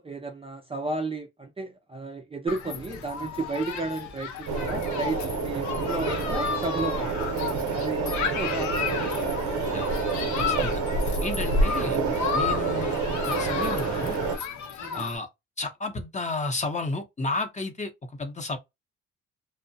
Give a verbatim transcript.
ఏదన్నా సవాల్ని అంటే ఆహ్, ఎదుర్కొని దాని నుంచి బయటికి రావడానికి ప్రయత్నించిన రైతుకి ఎదురుగా ఉంటదా? సభలో ఉంటదా? అది అంటే ఉదాహరణ చెప్పగలరా? ఖచ్చితంగా. ఏంటంటే నేను ఆ సమయంలో హుహు. ఆహ్, చాలా పెద్ద సవాలును నాకైతే ఒక పెద్ద స